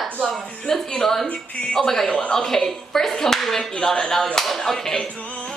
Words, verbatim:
Let's eat on. Oh my god, Yeowon. Okay, first come with eat on and now Yeowon. Okay.